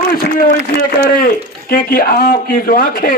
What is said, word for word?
इसलिए इसलिए करे क्योंकि आपकी जो आंखें